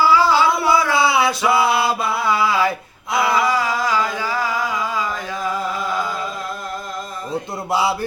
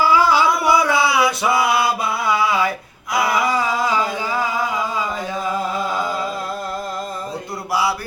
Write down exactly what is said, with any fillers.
আমরা সবাই আয় ও তোর বাবি